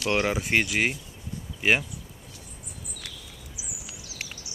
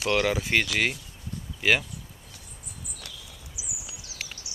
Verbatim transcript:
for a refugee. Yeah.